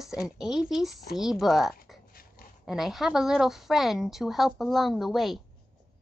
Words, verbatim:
an A B C book, and I have a little friend to help along the way.